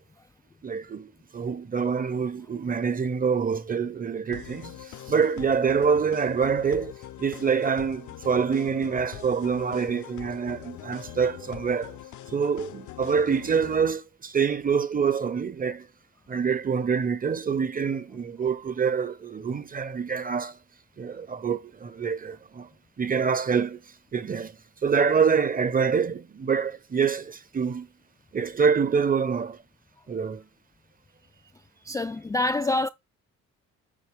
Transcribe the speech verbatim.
like so who- the one who's managing the hostel related things. But yeah, there was an advantage if like I'm solving any math problem or anything and I'm, I'm stuck somewhere. So our teachers were staying close to us only, like one hundred two hundred meters, so we can go to their rooms and we can ask uh, about uh, like uh, we can ask help with them. So that was an advantage. But yes, to extra tutors was not allowed. So that is also